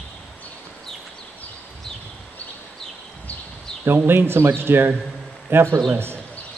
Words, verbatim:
Don't lean so much, Jared. Effortless.